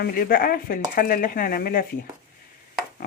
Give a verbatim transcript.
نعمل ايه بقى في الحله اللي احنا هنعملها فيها.